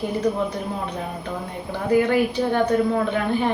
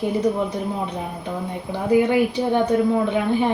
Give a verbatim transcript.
ഇതിൽ ഇതുപോലത്തെ ഒരു മോഡലാണ് കേട്ടോ വന്നേക്കുന്നത്. അത് ഈ റേറ്റ് വരാത്തൊരു മോഡലാണ്.